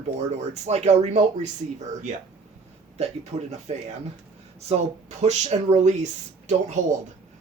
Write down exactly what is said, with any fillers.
board, or it's like a remote receiver. Yeah. That you put in a fan. So push and release don't hold.